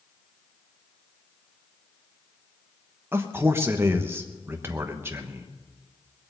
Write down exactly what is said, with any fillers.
Of course it is, retorted Jenny.